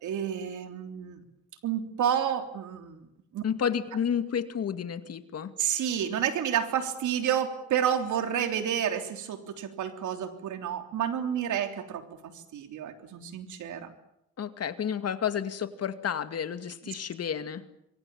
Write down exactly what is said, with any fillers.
Ehm, un po', mhmm, Un po' di q inquietudine tipo. sì, non è che mi dà fastidio, però vorrei vedere se sotto c'è qualcosa oppure no, ma non mi reca troppo fastidio, ecco, son sincera. Okay, quindi un qualcosa di sopportabile, lo gestisci bene.